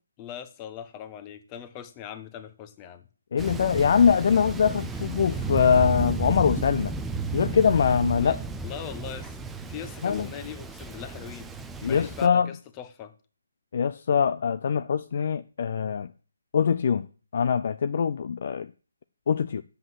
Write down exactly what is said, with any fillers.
لا يا اسطى والله حرام عليك، تامر حسني يا عم، تامر حسني يا عم. ايه اللي ده يا عم؟ ده ما هو ده اخر تشوفه في آه، في عمر وسلمى. غير كده ما ما لا. لا والله يا اسطى، في يا اسطى لا كام لا. اغنيه ليه اقسم بالله حلوين. يا ومعيش بعدك يا اسطى، اسطى تحفه. يا اسطى آه، تامر حسني آه، اوتو تيون. انا بعتبره ب- ب- اوتو تيون.